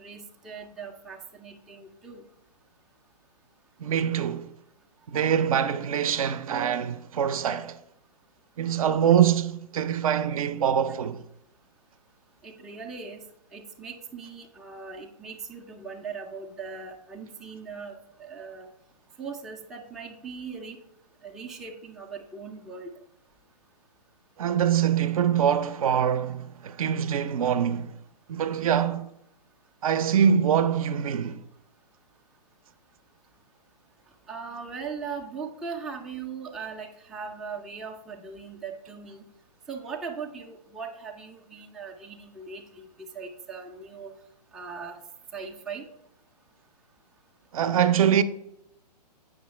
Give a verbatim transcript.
rested uh, fascinating too. Me too. Their manipulation and foresight. It's almost terrifyingly powerful. It really is. It makes me. Uh, it makes you to wonder about the unseen uh, uh, forces that might be re- reshaping our own world. And that's a deeper thought for a Tuesday morning. But yeah, I see what you mean. Uh, well, uh, book uh, have you uh, like have a way of uh, doing that to me. So, what about you? What have you been uh, reading lately besides uh, new uh, sci-fi? Uh, actually,